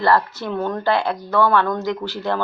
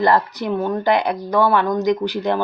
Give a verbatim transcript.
লাগছে, মনটা একদম আনন্দে খুশিতে আমার